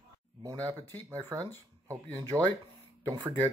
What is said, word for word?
Bon appetit, my friends. Hope you enjoy. Don't forget